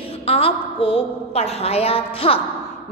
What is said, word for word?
आपको पढ़ाया था।